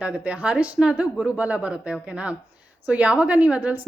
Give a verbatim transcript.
ಆಗುತ್ತೆ. ಹರೀಶ್ನದು ಗುರುಬಲ ಬರುತ್ತೆ. ಓಕೆನಾ? ಸೊ ಯಾವಾಗ ನೀವು ಅದ್ರಲ್ಲಿ